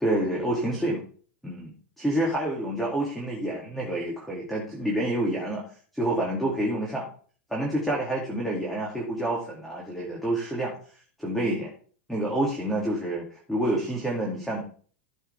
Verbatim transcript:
对对，欧芹碎嘛，嗯，其实还有一种叫欧芹的盐，那个也可以，但里边也有盐了，最后反正都可以用得上，反正就家里还准备点盐啊、黑胡椒粉啊之类的，都适量准备一点。那个欧芹呢，就是如果有新鲜的，你像